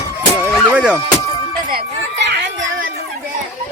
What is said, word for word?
Di ba, Jom?